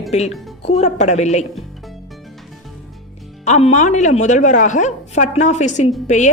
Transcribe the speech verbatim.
கூறப்படவில்லை. அம்மாநில முதல்வராக ஃபட்னாவிஸின் பெயர்